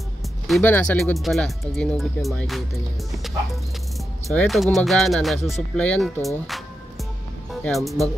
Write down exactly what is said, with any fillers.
Iba nasa likod pala. Pag ginugot nyo makikita nyo. So ito gumagana, nasusuplayan to. Yan, mag,